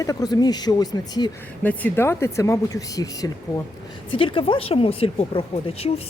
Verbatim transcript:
Я так розумію, що ось на ці, на ці дати це, мабуть, у всіх сільпо. Це тільки в вашому сільпо проходить чи у всіх?